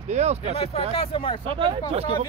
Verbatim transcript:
Deus, cara. Quem vai pra cá, seu Marcos? Só daí,